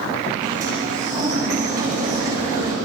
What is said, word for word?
(no speech)